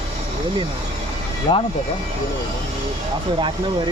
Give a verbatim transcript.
ना लहान होतं का असं राखलं वगैरे